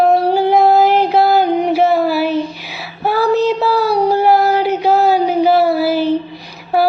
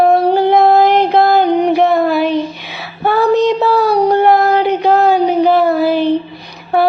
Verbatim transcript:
বাংলায় গান গাই, আমি বাংলার গান গাই।